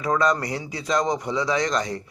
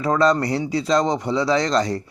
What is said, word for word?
आठवडा मेहनतीचा व फलदायक आहे.